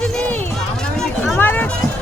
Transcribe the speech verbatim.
আমাদের